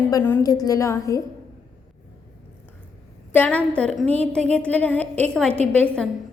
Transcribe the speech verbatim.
बनवून घेतलेलं आहे। त्यानंतर मी इथे घेतलेले आहे एक वाटी बेसन।